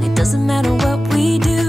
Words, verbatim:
It doesn't matter what we do.